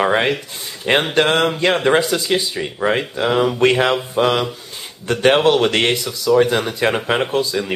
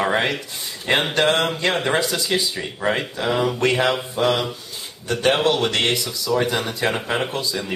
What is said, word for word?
All right, and um, yeah, the rest is history, right? Um, we have uh, the devil with the Ace of Swords and the Ten of Pentacles in the